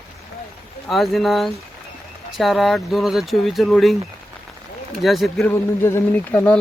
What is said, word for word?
आज दिनांक चार आठ दोन हजार चोवीसचं लोडिंग ज्या शेतकरी बंधूंच्या जमिनी कॅनॉल